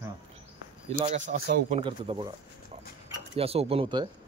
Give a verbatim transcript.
हां हिला असं असं ओपन करतात बघा, हे असं ओपन होतं आहे.